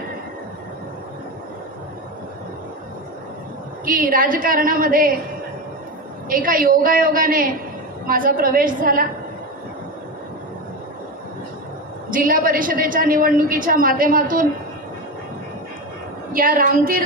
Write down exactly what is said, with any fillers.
की राजकारणामध्ये एका योगायोगाने माझा प्रवेश झाला। जिल्हा परिषदेच्या निवडणुकीच्या माध्यमातून या रामतीर्थ